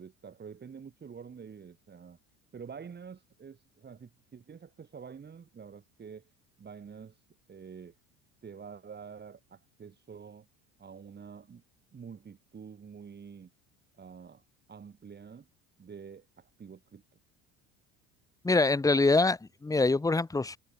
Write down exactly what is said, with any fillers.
estar, pero depende mucho del lugar donde vives. O sea, pero Binance es, o sea, si, si tienes acceso a Binance, la verdad es que Binance eh, te va a dar acceso a una multitud muy uh, amplia de activos cripto. Mira, en realidad, mira, yo por ejemplo